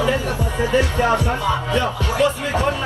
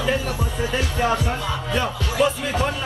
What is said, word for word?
Bus mit